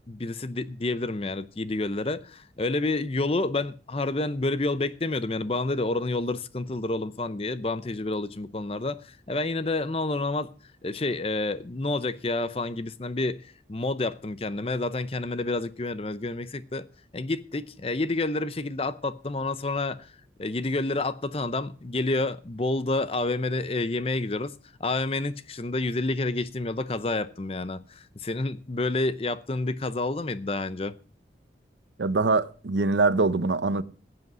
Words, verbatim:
birisi di- diyebilirim yani Yedi Göllere. Öyle bir yolu ben harbiden böyle bir yol beklemiyordum. Yani babam dedi oranın yolları sıkıntılıdır oğlum falan diye. Babam tecrübeli olduğu için bu konularda. E ben yine de ne olur ne olmaz e, şey e, ne olacak ya falan gibisinden bir mod yaptım kendime. Zaten kendime de birazcık güvenirim. Özgüvenim yüksek de. E, gittik. E, Yedi Gölleri bir şekilde atlattım. Ondan sonra e, Yedi Gölleri atlatan adam geliyor. Bolu'da A V M'de e, yemeğe gidiyoruz. A V M'nin çıkışında yüz elli kere geçtiğim yolda kaza yaptım yani. Senin böyle yaptığın bir kaza oldu muydu daha önce? Ya daha yenilerde oldu, buna anı